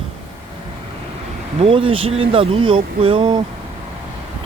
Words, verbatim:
뭐든 실린다. 누유 없고요.